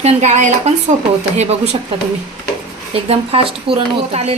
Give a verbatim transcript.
Chicken गाळायला पण सोपं होतं. हे बघू शकता तुम्ही, एकदम फास्ट पुरण होत आलेलं